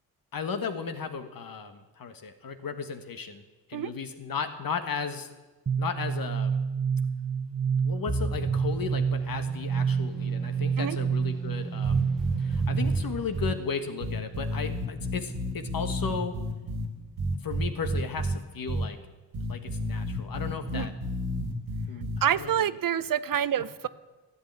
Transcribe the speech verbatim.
I love that women have a, um, how do I say it, like representation in Mhm. movies, not not as not as a well, what's it like a co-lead, like, but as the actual lead, and I think that's a Mhm. really good, um, I think it's a really good way to look at it. But I, it's it's it's also, for me personally, it has to feel like like it's natural. I don't know if that, mm, I I don't feel know. like there's a kind of